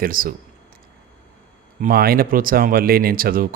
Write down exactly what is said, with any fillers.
తెలుసు. మా ఆయన ప్రోత్సాహం వల్లే నేను చదువుకు